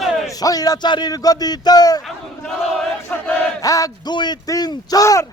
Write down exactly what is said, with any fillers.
স্বৈরাচারীর গদিতে এক দুই তিন চার